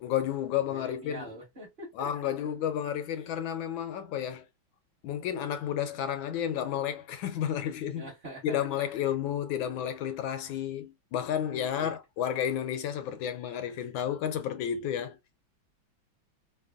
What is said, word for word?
Enggak juga Bang Arifin. Milenial. Ah, enggak juga Bang Arifin karena memang apa ya? Mungkin anak muda sekarang aja yang nggak melek Bang Arifin. Tidak melek ilmu, tidak melek literasi. Bahkan ya warga Indonesia seperti yang Bang Arifin tahu kan seperti itu ya.